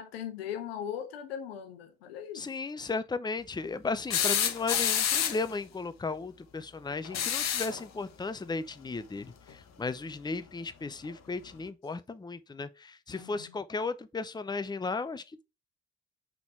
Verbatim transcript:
atender uma outra demanda. Olha isso. Sim, certamente. Assim, para mim não há nenhum problema em colocar outro personagem que não tivesse importância da etnia dele. Mas o Snape em específico, a etnia importa muito, né? Se fosse qualquer outro personagem lá, eu acho que